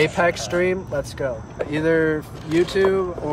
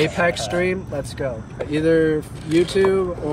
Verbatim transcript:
Apex stream, let's go. Either YouTube or